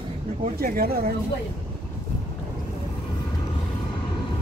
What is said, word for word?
ये कौन सी ग्यारह